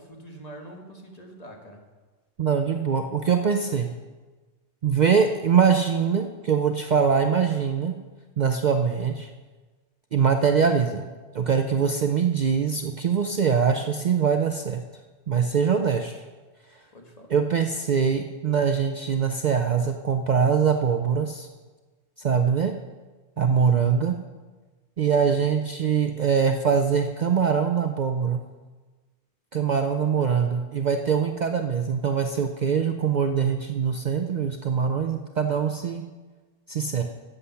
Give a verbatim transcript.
frutos do mar eu não vou conseguir te ajudar, cara. Não, de boa. O que eu pensei? Vê, imagina, que eu vou te falar, imagina na sua mente e materializa. Eu quero que você me diz o que você acha se vai dar certo. Mas seja honesto. Pode falar. Eu pensei na gente ir na Ceasa comprar as abóboras, sabe, né? A moranga. E a gente é, fazer camarão na abóbora. Camarão na moranga. E vai ter um em cada mesa. Então vai ser o queijo com molho derretido no centro e os camarões. E cada um se, se serve.